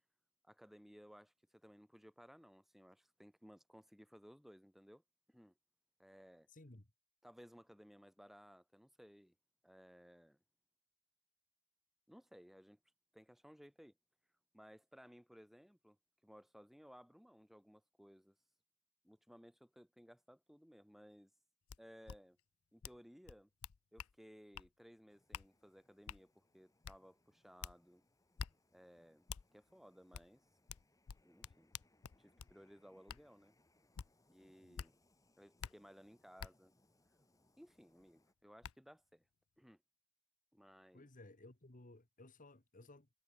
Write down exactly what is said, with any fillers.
academia, eu acho que você também não podia parar, não. Assim, eu acho que você tem que man- conseguir fazer os dois, entendeu? Hum. É, Sim. talvez uma academia mais barata, não sei. É, não sei, a gente tem que achar um jeito aí. Mas pra mim, por exemplo, que moro sozinho, eu abro mão de algumas coisas. Ultimamente eu te- tenho gastado tudo mesmo, mas é, em teoria eu fiquei três meses sem fazer academia porque tava puxado, que é foda, mas enfim, tive que priorizar o aluguel, né? E aí fiquei malhando em casa. Enfim, amigo, eu acho que dá certo. Mas Pois é, eu tô, eu só, eu só